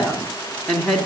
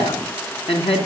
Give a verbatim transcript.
and head